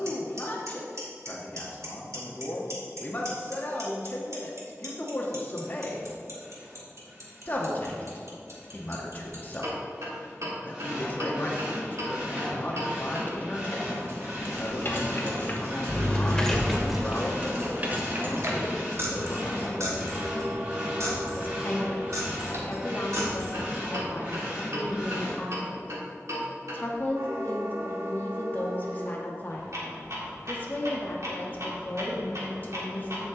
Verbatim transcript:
Ooh, got it. Got the gas off on the door. We must set out in ten minutes. Give the horses some hay. Double take, he muttered to himself. He would trade rations with a can not to find in her tent. The horses would come after Tom yelling and growling. And hay would go down the other chute. The tiger, ever down the front of the line, would begin to act. Chuckling begins of leads of those who sat inside. This way and that the lights would glow in between his feet.